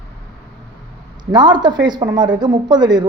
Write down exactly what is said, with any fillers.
நார்த்தை face பண்ண மாதிரி இருக்குது. முப்பது அடி